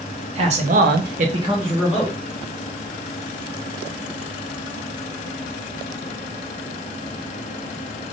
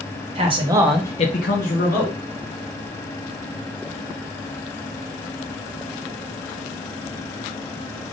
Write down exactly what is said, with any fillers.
Passing on, it becomes remote.